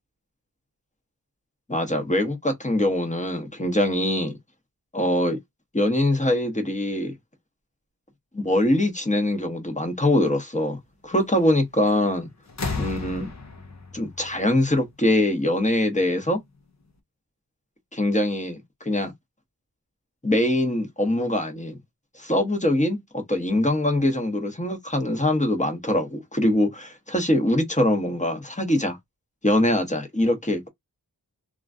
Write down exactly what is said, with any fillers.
맞아. 외국 같은 경우는 굉장히, 어, 연인 사이들이 멀리 지내는 경우도 많다고 들었어. 그렇다 보니까, 음, 좀 자연스럽게 연애에 대해서 굉장히 그냥 메인 업무가 아닌 서브적인 어떤 인간관계 정도로 생각하는 사람들도 많더라고. 그리고 사실 우리처럼 뭔가 사귀자, 연애하자, 이렇게